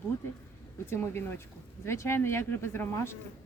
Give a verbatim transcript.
бути у цьому віночку. Звичайно, як же без ромашки.